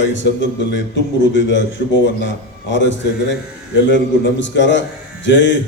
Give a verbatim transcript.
ಈ ಸಂದರ್ಭದಲ್ಲಿ ತುಂಬ ಹೃದಯದ ಶುಭವನ್ನ ಹಾರೈಸ್ತಾ ಇದ್ದೇನೆ. ಎಲ್ಲರಿಗೂ ನಮಸ್ಕಾರ. ಜೈ